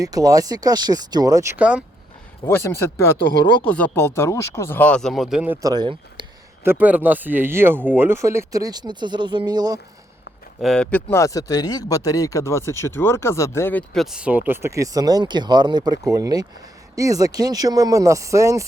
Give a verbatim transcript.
Класика, шестерочка, вісімдесят п'ятого року за полторушку з газом один і три. Тепер в нас є Є-Гольф електричний, це зрозуміло. п'ятнадцятий рік, батарейка двадцять чотири за дев'ять тисяч п'ятсот. Ось такий синенький, гарний, прикольний. І закінчуємо ми на Сенсі